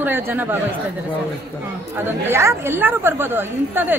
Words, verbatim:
ನೂರೈವತ್ತು ಜನ ಭಾಗವಹಿಸ್ತಾ ಇದ್ದಾರೆ ಸರ್. ಅದೊಂದು ಯಾರು ಎಲ್ಲರೂ ಬರ್ಬೋದು ಇಂಥದ್ದೇ